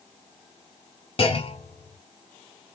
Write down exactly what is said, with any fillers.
(no speech)